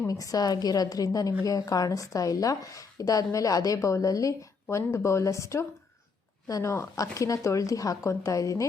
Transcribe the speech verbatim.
Mix ಆಗಿರೋದ್ರಿಂದ ನಿಮಗೆ ಕಾಣಿಸ್ತಾ ಇಲ್ಲ. ಇದಾದಮೇಲೆ ಅದೇ ಬೌಲಲ್ಲಿ ಒಂದು ಬೌಲಷ್ಟು ನಾನು ಅಕ್ಕಿನ ತೊಳೆದು ಹಾಕ್ಕೊತಾ ಇದ್ದೀನಿ.